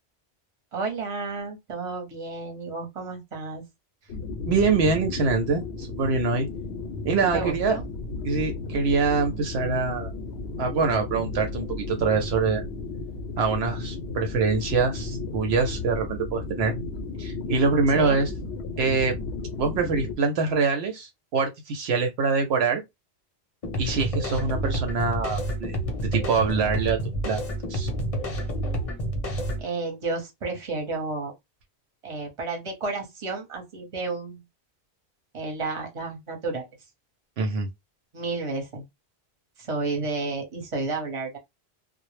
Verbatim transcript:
Hola, ¿todo bien? ¿Y vos cómo estás? Bien, bien, excelente, súper bien hoy. Y nada, ¿Te quería, gustó? sí, quería empezar a, a, bueno, a preguntarte un poquito otra vez sobre algunas preferencias tuyas que de repente puedes tener. Y lo primero Sí. es, eh, ¿vos preferís plantas reales o artificiales para decorar? Y si es que sos una persona de, de tipo hablarle a tus plantas. Eh, yo s- prefiero eh, para decoración así de un, eh, la- las naturales, Ujú. mil veces. Soy de, y soy de hablarla.